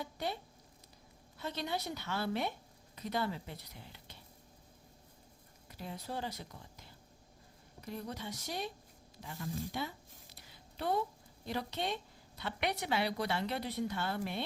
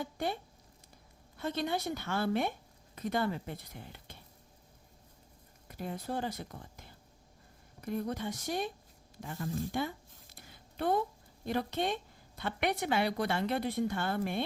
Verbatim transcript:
할 때 확인하신 다음에 그 다음에 빼주세요. 이렇게. 그래야 수월하실 것 같아요. 그리고 다시 나갑니다. 또 이렇게 다 빼지 말고 남겨두신 다음에